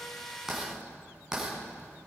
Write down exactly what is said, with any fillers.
(no speech)